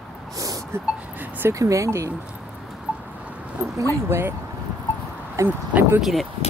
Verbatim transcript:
So commanding. Oh, am I wet? I'm, I'm booking it.